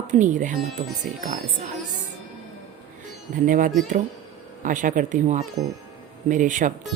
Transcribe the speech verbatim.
अपनी रहमतों से कारसाज। धन्यवाद मित्रों, आशा करती हूँ आपको मेरे शब्द